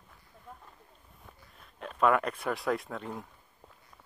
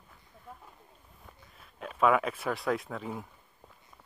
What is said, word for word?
Eh, parang exercise na rin.